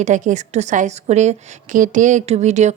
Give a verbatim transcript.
এটাকে একটু সাইজ করে কেটে একটু ভিডিও